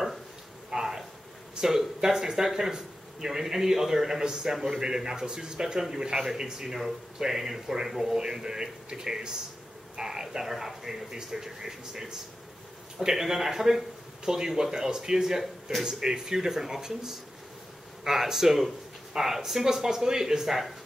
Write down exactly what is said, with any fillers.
Uh, so that's nice. That kind of, you know, in any other M S S M-motivated natural SUSY spectrum, you would have a Higgs node playing an important role in the decays uh, that are happening of these third generation states. Okay, and then I haven't told you what the L S P is yet. There's a few different options. Uh, so uh, simplest possibility is that